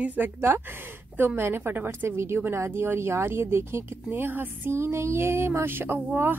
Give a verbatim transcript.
नहीं सकता। तो मैंने फटाफट से वीडियो बना दी और यार ये देखें कितने हसीन है ये, माशाअल्लाह।